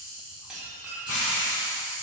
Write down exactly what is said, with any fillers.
(no speech)